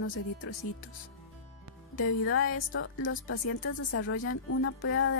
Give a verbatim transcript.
eritrocitos. Debido a esto, los pacientes desarrollan una prueba de